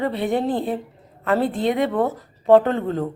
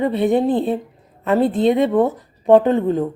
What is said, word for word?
ভেজে নিয়ে আমি দিয়ে দেব পটলগুলো।